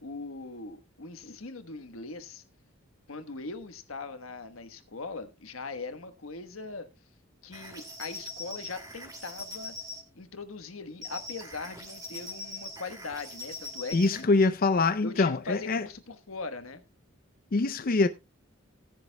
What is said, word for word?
o, o ensino do inglês, quando eu estava na, na escola, já era uma coisa que a escola já tentava introduzir ali, apesar de não ter uma qualidade, né? Tanto é que Isso que eu ia falar, eu tive então, que fazer é, é curso por fora, né? isso que eu ia